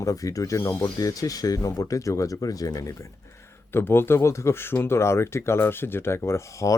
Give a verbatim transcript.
আমরা ভিডিও যে নম্বর দিয়েছি সেই নম্বরটি যোগাযোগ করে জেনে নেবেন। তো বলতে বলতে খুব সুন্দর আরও একটি কালার আসে যেটা একেবারে হট